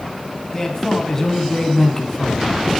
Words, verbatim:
That thought is only brave men can find.